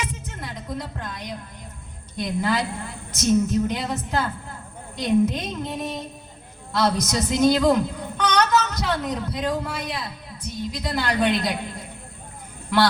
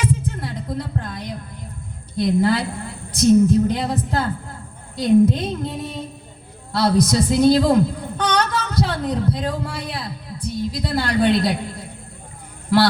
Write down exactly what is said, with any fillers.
നടക്കുന്ന പ്രായം. എന്നാൽ ചിന്തിയുടെ അവസ്ഥ എന്തേ ഇങ്ങനെ? അവിശ്വസനീയവും ആകാംക്ഷ നിർഭരവുമായ ജീവിത നാൾ വഴികൾ.